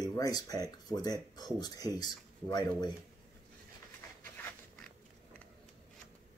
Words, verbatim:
a rice pack for that post haste right away.